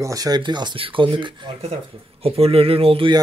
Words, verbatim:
Aşağı evde aslında şu kalınlık şu, arka tarafta hoparlörlerin olduğu yer